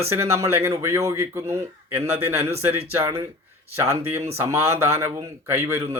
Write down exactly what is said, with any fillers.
മനസ്സിനെ നമ്മൾ എങ്ങനെ ഉപയോഗിക്കുന്നു എന്നതിനനുസരിച്ചാണ് ശാന്തിയും സമാധാനവും കൈവരുന്നത്.